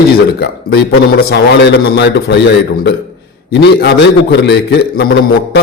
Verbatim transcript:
ചെയ്തെടുക്കാം. ഇപ്പോൾ നമ്മുടെ സവാളയെല്ലാം നന്നായിട്ട് ഫ്രൈ ആയിട്ടുണ്ട്. ഇനി അതേ കുക്കറിലേക്ക് നമ്മുടെ മുട്ട